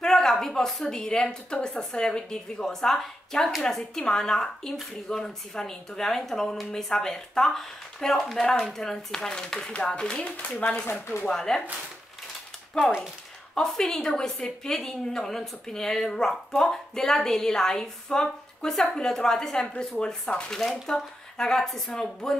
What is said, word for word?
Però raga, vi posso dire, tutta questa storia per dirvi cosa, che anche una settimana in frigo non si fa niente. Ovviamente non un mese aperta, però veramente non si fa niente, fidatevi, rimane sempre uguale. Poi ho finito queste piedine, no non so piedine, il wrap della Daily Life. Questa qui la trovate sempre su All Supplement. Ragazzi, sono buonissime.